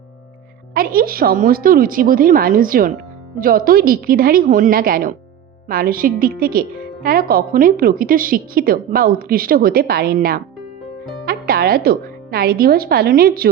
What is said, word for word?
আর এই সমস্ত রুচিবোধের মানুষজন যতই ডিগ্রিধারী হন না কেন, মানসিক দিক থেকে তারা কখনোই প্রকৃত শিক্ষিত বা উৎকৃষ্ট হতে পারেন না। আর তারা তো নারী দিবস পালনের